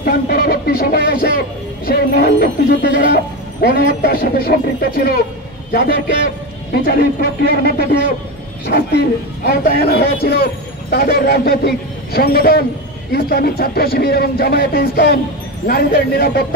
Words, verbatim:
পরবর্তী সময়ে এসে সেই মহান মুক্তিযুদ্ধে যারা গণহত্যার সাথে সম্পৃক্ত ছিল, যাদেরকে বিচারিক প্রক্রিয়ার মধ্য দিয়ে শাস্তির আওতায় আনা হয়েছিল, তাদের রাজনৈতিক সংগঠন ইসলামী ছাত্র শিবির এবং জামায়াতে ইসলাম নারীদের নিরাপত্তা